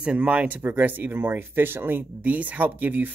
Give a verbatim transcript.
in mind to progress even more efficiently. These help give you